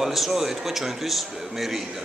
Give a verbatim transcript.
Alles რო ეთქვა ჩვენთვის მერიიდან.